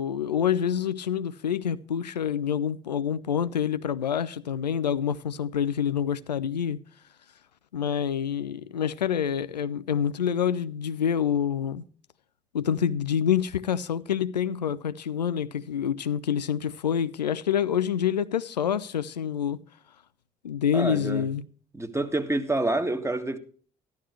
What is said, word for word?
Ou às vezes o time do Faker puxa em algum, algum ponto ele pra baixo também, dá alguma função pra ele que ele não gostaria. Mas, mas cara, é, é, é muito legal de, de ver o, o tanto de identificação que ele tem com a, com a T um, né? Que, que- o time que ele sempre foi. Que acho que ele, é- hoje em dia ele é até sócio, assim, o, Ah, deles. já. E De tanto tempo que ele tá lá, né? O cara deve.